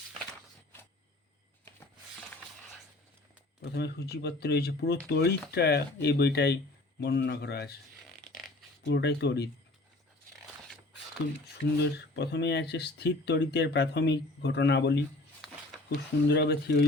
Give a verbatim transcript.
প্রথমে সূচিপত্রে রয়েছে পুরো তড়িৎটা এই বইটাই বর্ণনা করা আছে, পুরোটাই তড়িৎ। খুব সুন্দর। প্রথমেই আছে স্থির তড়িতের প্রাথমিক ঘটনাবলী, খুব সুন্দরভাবে থিওরি